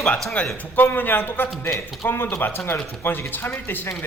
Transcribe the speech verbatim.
마찬가지예요. 조건문이랑 똑같은데 조건문도 마찬가지로 조건식이 참일 때 실행되는